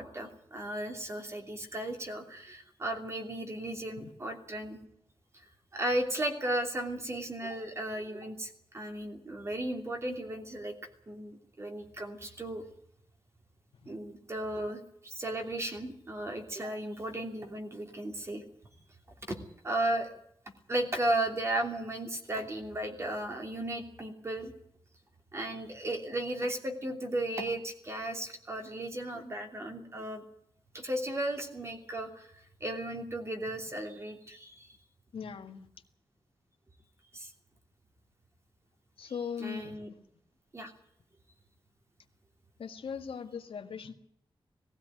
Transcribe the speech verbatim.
uh, society's culture or maybe religion or trend. Uh, it's like uh, some seasonal uh, events. I mean, very important events like mm, when it comes to mm, the celebration. Uh, it's an important event, we can say. Uh, like uh, there are moments that invite uh, unite people and i- irrespective to the age, caste, or religion or background, uh, festivals make uh, everyone together celebrate. Yeah. So, um, And yeah, festivals are the celebration